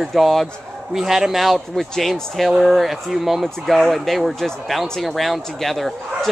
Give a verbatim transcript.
dogs. We had them out with James Taylor a few moments ago, and they were just bouncing around together. Just